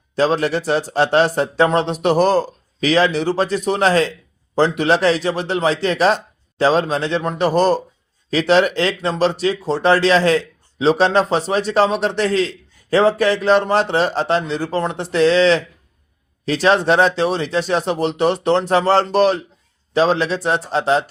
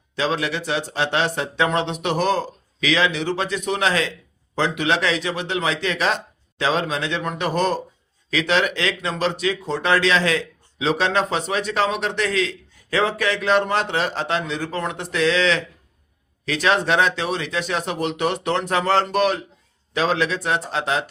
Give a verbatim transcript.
त्यावर लगेचच आता सत्या म्हणत असतो, हो ही या निरूपाची सून आहे, पण तुला काय याच्याबद्दल माहिती आहे का? त्यावर मॅनेजर म्हणतो, हो ही तर एक नंबरची खोटारडी आहे, लोकांना फसवायची कामं करते ही. हे वाक्य ऐकल्यावर मात्र आता निरूपा म्हणत असते, हिच्याच घरात येऊन हिच्याशी असं बोलतोस, तोंड सांभाळून बोल. त्यावर लगेचच आता